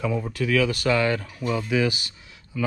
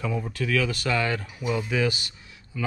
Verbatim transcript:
come over to the other side. Well, this